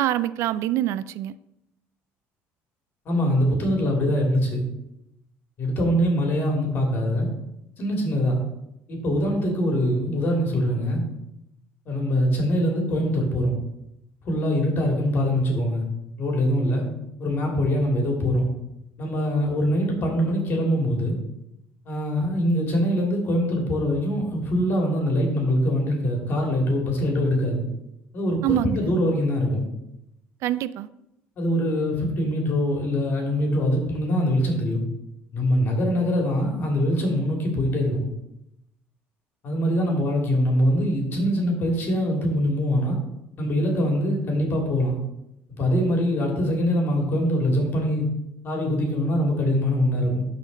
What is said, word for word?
ஆரம்பிக்கலாம் அப்படின்னு நெனச்சீங்க? ஆமாங்க. அந்த புத்தகத்தில அப்படிதான் இருந்துச்சு. எடுத்த உடனே மலையா வந்து பார்க்காத, சின்ன சின்னதா. இப்போ உதாரணத்துக்கு ஒரு உதாரணம் சொல்றேங்க. இப்ப நம்ம சென்னையிலேருந்து கோயம்புத்தூர் போறோம். ஃபுல்லா இருட்டா இருக்குன்னு பாத்தோம்ன்னு வச்சுக்கோங்க. ரோட்ல எதுவும் இல்ல. ஒரு மேப் வழியா நம்ம ஏதோ போறோம். நம்ம ஒரு நைட்டு பன்னெண்டு மணிக்கு கிளம்பும்போது, ஆ இங்க சென்னையிலேருந்து கோயம்புத்தூர் போற வரைக்கும் ஃபுல்லா வந்து அந்த லைட் நம்மளுக்கு வண்டிக்கு கார் லைட்டோ, பஸ் லைட்டோ எடுக்காது. அது ஒரு குறிப்பிட்ட ஆமாங்க. தூரம் வரைக்கும் தான் இருக்கும். கண்டிப்பா. அது ஒரு ஐம்பது மீட்டரோ, இல்ல ஐநூறு மீட்டரோ அதுக்கு முன்ன தான் அந்த வெளிச்சம் தெரியும். நம்ம நகர நகர தான் அந்த வெளிச்சம் முன்னோக்கி போயிட்டே இருக்கும். அது மாரி தான் நம்ம வாழ்க்கையும். நம்ம வந்து சின்ன சின்ன பயிற்சியா வந்து கொஞ்சம் மூவ் ஆனா, நம்ம இலக்க வந்து கண்டிப்பா போலாம். இப்ப அதே மாரி அடுத்த செகண்டே நம்ம கோயம்புத்தூர்ல ஜம்ப் பண்ணி தாவி குதிக்கணும்னா ரொம்ப கடினமான ஒண்ணா இருக்கும்.